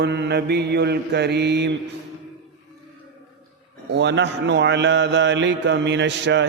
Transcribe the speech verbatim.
النبي الكريم ونحن على ذلك من الشاهدين